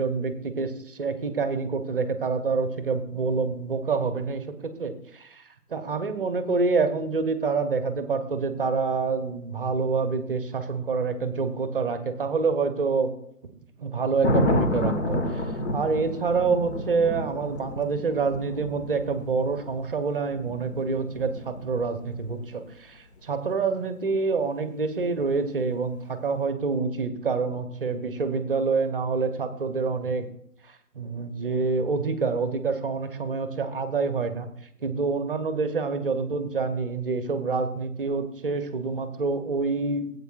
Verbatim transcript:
ব্যক্তিকে একই কাহিনী করতে দেখে তারা তো আর হচ্ছে কি বোকা হবে না এইসব ক্ষেত্রে। তা আমি মনে করি এখন যদি তারা দেখাতে পারতো যে তারা ভালোভাবে দেশ শাসন করার একটা যোগ্যতা রাখে তাহলে হয়তো ভালো একটা ভূমিকা রাখতো। আর এছাড়াও হচ্ছে আমার বাংলাদেশের রাজনীতির মধ্যে একটা বড় সমস্যা বলে আমি মনে করি হচ্ছে ছাত্র রাজনীতি, বুঝছো। ছাত্র রাজনীতি অনেক দেশেই রয়েছে এবং থাকা হয়তো উচিত, কারণ হচ্ছে বিশ্ববিদ্যালয়ে না হলে ছাত্রদের অনেক যে অধিকার অধিকার অনেক সময় হচ্ছে আদায় হয় না। কিন্তু অন্যান্য দেশে আমি যতদূর জানি যে এসব রাজনীতি হচ্ছে শুধুমাত্র ওই